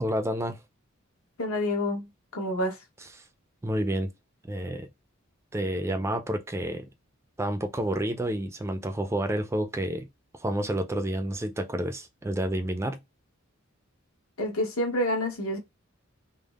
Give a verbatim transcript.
Hola, Dana. ¿Qué onda, Diego? ¿Cómo vas? Muy bien. Eh, te llamaba porque estaba un poco aburrido y se me antojó jugar el juego que jugamos el otro día. No sé si te acuerdas, el de adivinar. El que siempre gana si yo...